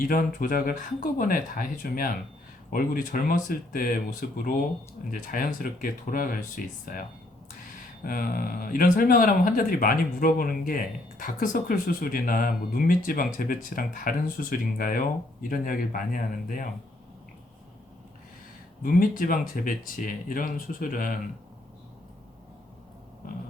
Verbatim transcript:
이런 조작을 한꺼번에 다 해주면 얼굴이 젊었을 때 모습으로 이제 자연스럽게 돌아갈 수 있어요. 어, 이런 설명을 하면 환자들이 많이 물어보는 게 다크서클 수술이나 뭐 눈밑 지방 재배치랑 다른 수술인가요? 이런 이야기를 많이 하는데요. 눈밑 지방 재배치 이런 수술은 어,